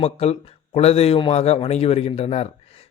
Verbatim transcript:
மக்கள் குலதெய்வமாக வணங்கி வருகின்றனர்.